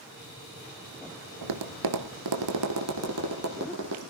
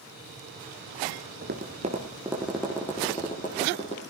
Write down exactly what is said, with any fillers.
(no speech)